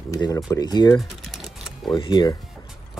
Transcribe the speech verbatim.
I'm either gonna put it here or here.